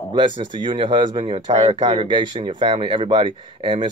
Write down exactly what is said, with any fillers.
Blessings to you and your husband, your entire Thank congregation, you. your family, everybody. And Miz